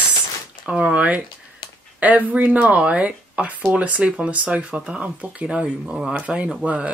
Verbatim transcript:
Alright. Every night I fall asleep on the sofa that I'm fucking home, alright, if I ain't at work.